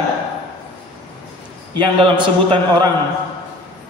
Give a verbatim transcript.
yang dalam sebutan orang